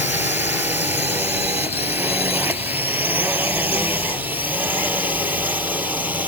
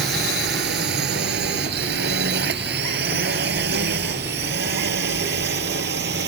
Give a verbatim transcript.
(no speech)